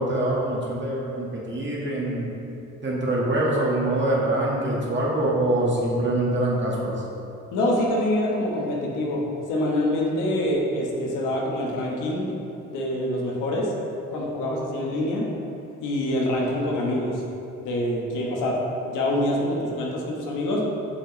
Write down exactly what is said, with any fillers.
te daba como opción de competir en, dentro del juego, o sea, un modo de rankeds o algo, o simplemente eran casuals? No, sí, también era como competitivo. Semanalmente, este, se daba como el ranking de los mejores cuando jugabas así en línea y el ranking con amigos de quién, o sea, ya unías como tus cuentas con tus amigos